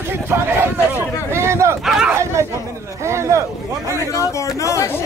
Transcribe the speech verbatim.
Hand up. Hand up. Hand up. One minute left. One minute left. One minute left.